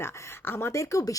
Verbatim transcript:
আমাদেরকেও